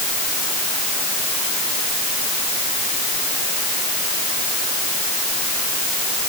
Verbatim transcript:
(no speech)